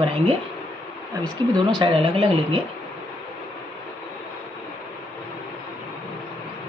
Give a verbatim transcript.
बनाएंगे। अब इसकी भी दोनों साइड अलग अलग लेंगे।